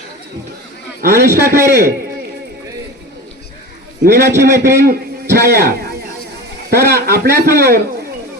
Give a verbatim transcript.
अनुष्का खैरे, मीनाची मैत्रीण छाया. तर आपल्या समोर